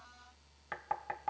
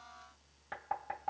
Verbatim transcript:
(no speech)